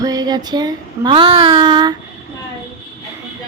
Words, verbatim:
হয়ে গেছে। মা